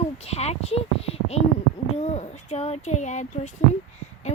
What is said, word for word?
catch it and you show it to the other person.